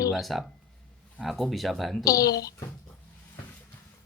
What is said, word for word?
WhatsApp, aku bisa bantu. Iya.